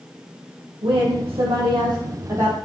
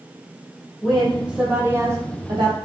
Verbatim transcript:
When somebody asks about